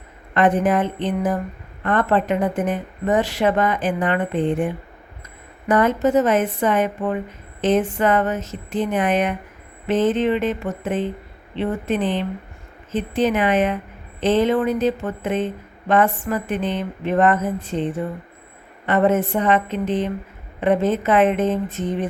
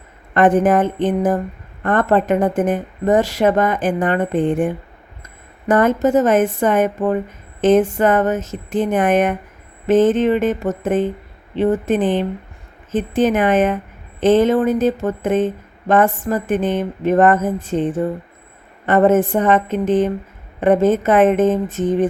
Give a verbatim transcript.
അതിനാൽ ഇന്നും ആ പട്ടണത്തിന് ബേർഷബ എന്നാണ് പേര്. നാൽപ്പത് വയസ്സായപ്പോൾ ഏസാവ് ഹിത്യനായ ബേരിയുടെ പുത്രി യൂത്തിനെയും ഹിത്യനായ ഏലോണിൻ്റെ പുത്രി ബാസ്മത്തിനെയും വിവാഹം ചെയ്തു. അവർ ഇസഹാക്കിൻ്റെയും റബേക്കായുടെയും ജീവിതം